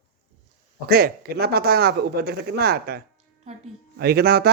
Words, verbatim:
Okay, कितना पता है वहाँ पे ऊपर देख सकते कितना आता है? थर्टी। अभी कितना होता है?